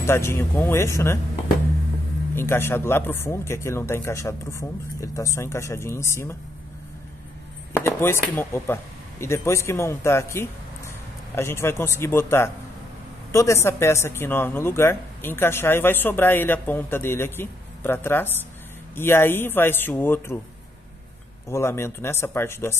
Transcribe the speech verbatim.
tadinho com o eixo, né? Encaixado lá pro fundo, que aqui ele não tá encaixado pro fundo, ele tá só encaixadinho em cima. E depois que, opa, e depois que montar aqui, a gente vai conseguir botar toda essa peça aqui no, no lugar, encaixar, e vai sobrar ele a ponta dele aqui para trás. E aí vai-se o outro rolamento nessa parte do